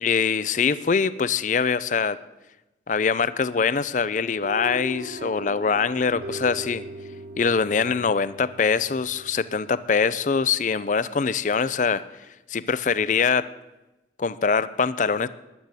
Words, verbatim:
Eh, sí, fui, pues sí, había, o sea, había marcas buenas, había Levi's o la Wrangler o cosas así, y los vendían en noventa pesos, setenta pesos y en buenas condiciones, o sea, sí preferiría comprar pantalones